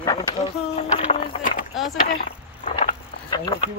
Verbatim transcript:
Oh, where is it? Oh, it's okay.